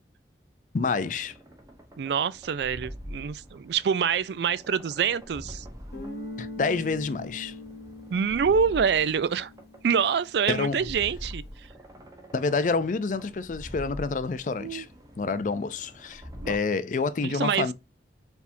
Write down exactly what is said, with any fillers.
Mais. Nossa, velho. Tipo, mais, mais pra duzentos? Dez vezes mais. Nu, velho. Nossa, é Eram... muita gente. Na verdade, eram mil e duzentas pessoas esperando pra entrar no restaurante, no horário do almoço. É, eu atendi Nossa, uma mas... família...